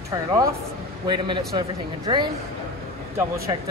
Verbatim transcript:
Turn it off, wait a minute so everything can drain, double check the